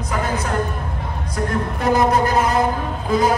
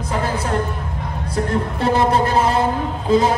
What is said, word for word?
Saking segi pono-pono kula